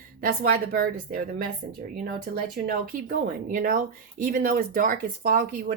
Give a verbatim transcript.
That's why the bird is there, the messenger, you know, to let you know, keep going, you know, even though it's dark, it's foggy,